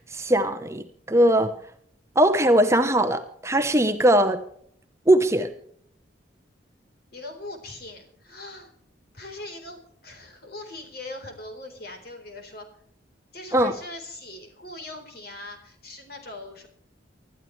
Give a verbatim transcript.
想一个，OK，我想好了，它是一个物品。一个物品，它是一个物品，也有很多物品啊，就比如说，就是它嗯，是洗护用品啊，是那种什么